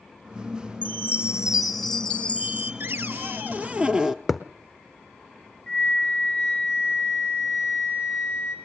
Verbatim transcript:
(no speech)